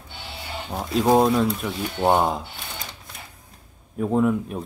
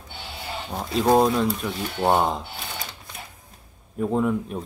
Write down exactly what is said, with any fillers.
와, 이거는 저기, 와, 요거는 여기